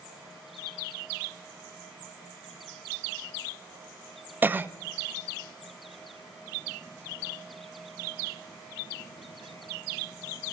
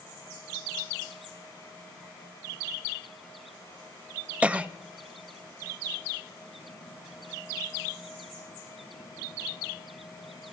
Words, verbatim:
(no speech)